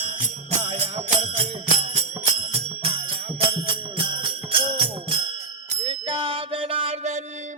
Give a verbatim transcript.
(no speech)